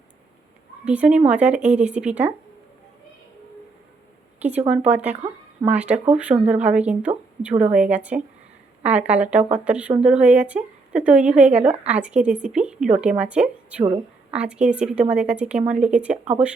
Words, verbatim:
ভীষণই মজার এই রেসিপিটা। কিছুক্ষণ পর দেখো মাছটা খুব সুন্দরভাবে কিন্তু ঝুড়ো হয়ে গেছে আর কালারটাও কতটা সুন্দর হয়ে গেছে। তো তৈরি হয়ে গেল আজকের রেসিপি লোটে মাছের ঝুড়ো। আজকের রেসিপি তোমাদের কাছে কেমন লেগেছে অবশ্যই